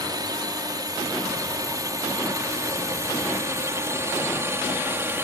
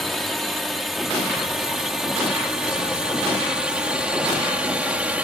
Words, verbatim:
(no speech)